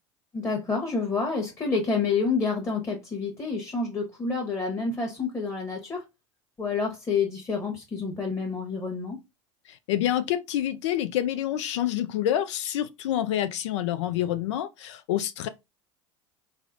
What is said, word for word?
D'accord, je vois. Est-ce que les caméléons gardés en captivité, ils changent de couleur de la même façon que dans la nature? Ou alors c'est différent puisqu'ils n'ont pas le même environnement? Eh bien, en captivité, les caméléons changent de couleur, surtout en réaction à leur environnement, au stress